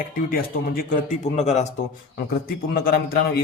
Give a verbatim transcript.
Activity असतो म्हणजे कृती पूर्ण करा असतो. आणि कृती पूर्ण करा मित्रांनो